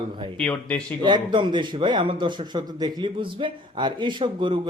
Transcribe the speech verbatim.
ভাই পিওর দেশি গরু, একদম দেশি ভাই, আমার দর্শক শ্রোতা দেখলেই বুঝবে। আর এইসব গরু